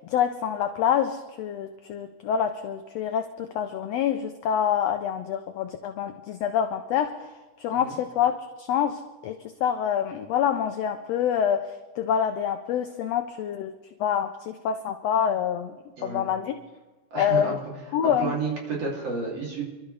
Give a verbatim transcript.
direction la plage, tu, tu, tu- voilà, tu, tu y restes toute la journée jusqu'à, allez, on dire, on va dire dix-neuf heures, vingt heures. Tu rentres chez toi, tu te changes et tu sors, euh, voilà, manger un peu, euh, te balader un peu. Sinon, tu, tu vas à un petit foie sympa euh, pendant Ouais. la nuit. Euh, du coup, Un euh, planning peut-être euh, issu.